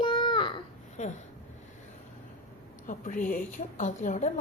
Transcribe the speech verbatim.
അപ്പോഴേക്കും അതിനോട്